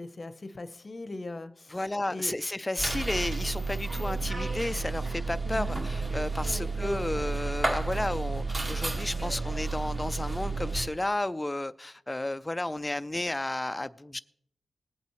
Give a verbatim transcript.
Et c'est assez facile et heu Voilà, et c'est c'est facile et ils sont pas du tout intimidés, ça leur fait pas peur, heu, parce que, heu, bah, voilà, on aujourd'hui, je pense qu'on est dans dans un monde comme cela où, heu heu, voilà, on est amené à à bouger